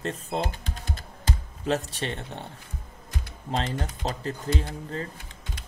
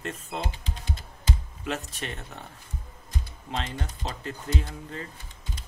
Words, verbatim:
six सौ plus छः हज़ार माइनस फोर्टी थ्री हंड्रेड